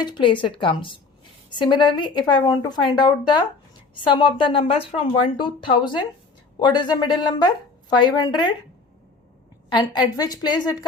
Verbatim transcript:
which place it comes. Similarly, if I want to find out the sum of the numbers from one to one thousand, what is the middle number? five hundred. And at which place it comes?